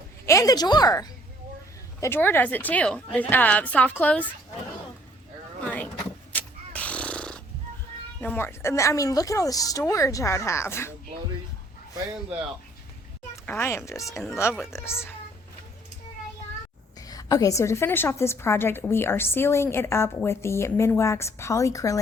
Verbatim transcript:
And the drawer. The drawer does it too. The uh, soft close. Like, no more. I mean, look at all the storage I'd have. Bloody fans out. I am just in love with this. Okay, so to finish off this project, we are sealing it up with the Minwax polycrylic